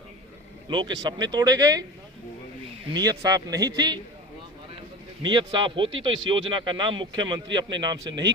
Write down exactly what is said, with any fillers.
लोगों के सपने तोड़े गए, नीयत साफ नहीं थी। नीयत साफ होती तो इस योजना का नाम मुख्यमंत्री अपने नाम से नहीं